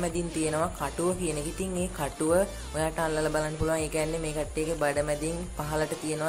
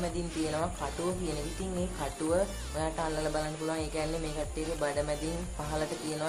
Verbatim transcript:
මැදින් තියෙනවා කටුව කියන එක. ඉතින් මේ කටුව ඔයාලට අල්ලලා බලන්න පුළුවන්. ඒ කියන්නේ මේ කට්ටියගේ බඩ මැදින් පහළට තියෙනවා